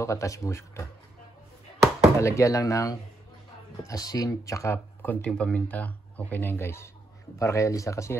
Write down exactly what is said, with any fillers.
Attach buhos ko to. Lalagyan lang ng asin tsaka konting paminta. Okay na yun guys. Para kay Alisa kasi